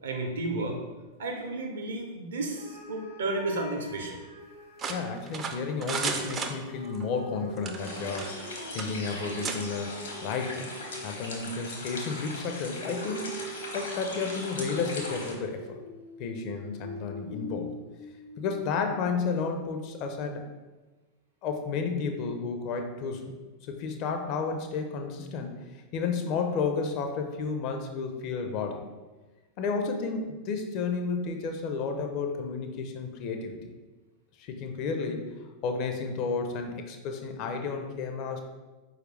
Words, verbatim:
I mean teamwork, I truly believe this could turn into something special. Yeah, actually, hearing all this makes me feel more confident that we are thinking about this in the right way. Rather than just chasing big success, I feel like that we are being realistic about the effort, patience, and learning involved. Because that mindset alone puts aside of many people who quite too soon. So if you start now and stay consistent, even small progress after a few months will feel worth it. And I also think this journey will teach us a lot about communication and creativity. Speaking clearly, organizing thoughts, and expressing idea on cameras